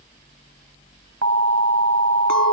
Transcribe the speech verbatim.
(no speech)